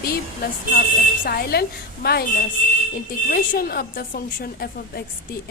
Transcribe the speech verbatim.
t plus half epsilon minus integration of the function f of x dx